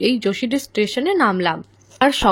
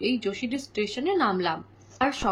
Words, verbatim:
এই যোশীডি স্টেশনে নামলাম। আর